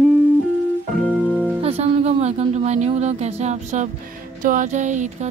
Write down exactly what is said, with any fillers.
अस्सलाम वालेकुम, welcome to my new vlog. कैसे आप सब। तो आज है ईद का